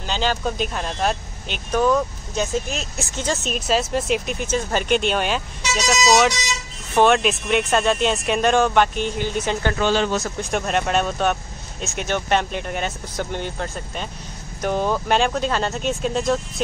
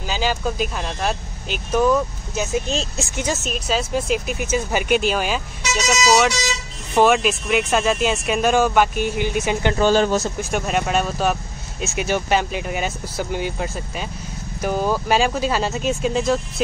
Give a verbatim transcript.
मैंने आपको दिखाना था। एक तो जैसे कि इसकी जो सीट्स है इसमें सेफ्टी फीचर्स भर के दिए हुए हैं, जैसे फोर्ड फोर डिस्क ब्रेक्स आ जाती हैं इसके अंदर, और बाकी हिल डिसेंट कंट्रोल और वो सब कुछ तो भरा पड़ा है, वो तो आप इसके जो पैम्पलेट वगैरह उस सब में भी पढ़ सकते हैं। तो मैंने आपको दिखाना था कि इसके अंदर जो